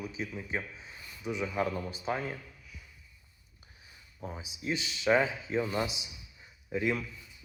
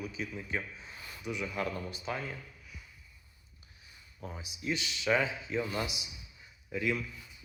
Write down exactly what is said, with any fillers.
Блакитники в дуже гарному стані. Ось. І ще є у нас рім